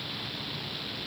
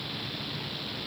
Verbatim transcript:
(no speech)